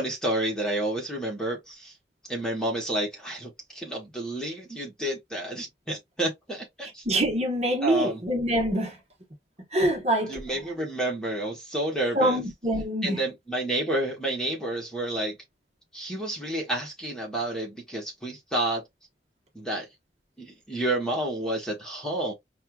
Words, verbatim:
funny story that I always remember. And my mom is like, I don't cannot believe you did that. You, you made me um, remember like you made me remember. I was so nervous. And something. then my neighbor, my neighbors were like, he was really asking about it because we thought that y- your mom was at home.